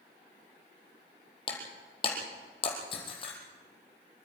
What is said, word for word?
(no speech)